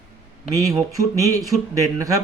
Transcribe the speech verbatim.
มีหกชุดนี้ชุดเด่นนะครับ